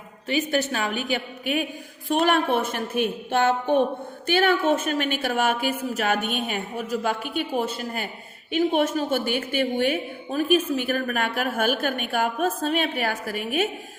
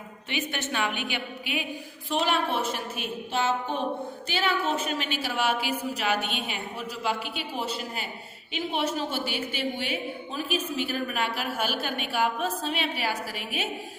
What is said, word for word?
तो इस प्रश्नावली के आपके सोलह क्वेश्चन थे, तो आपको तेरह क्वेश्चन मैंने करवा के समझा दिए हैं और जो बाकी के क्वेश्चन हैं इन क्वेश्चनों को देखते हुए उनकी समीकरण बनाकर हल करने का आप समय प्रयास करेंगे।